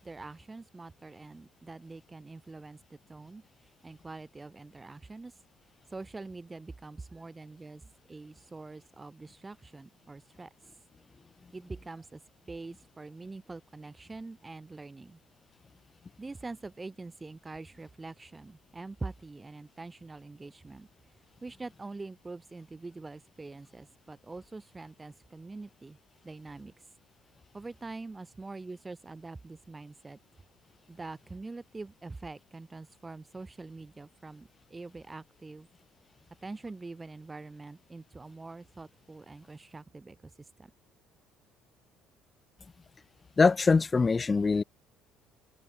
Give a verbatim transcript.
Their actions matter and that they can influence the tone and quality of interactions. Social media becomes more than just a source of distraction or stress. It becomes a space for meaningful connection and learning. This sense of agency encourages reflection, empathy, and intentional engagement, which not only improves individual experiences but also strengthens community dynamics. Over time, as more users adapt this mindset, the cumulative effect can transform social media from a reactive, attention driven environment into a more thoughtful and constructive ecosystem. That transformation really